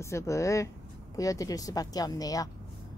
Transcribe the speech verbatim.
모습을 보여드릴 수밖에 없네요.